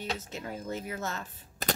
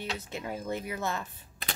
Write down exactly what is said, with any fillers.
Getting ready to leave your life.